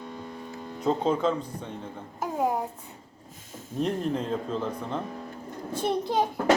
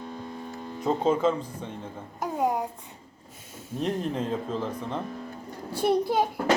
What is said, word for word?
Çok korkar mısın sen iğneden? Evet. Niye iğneyi yapıyorlar sana? Çünkü